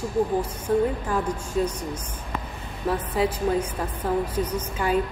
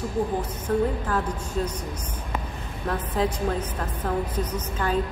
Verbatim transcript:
o rosto sanguentado de Jesus. Na sétima estação, Jesus cai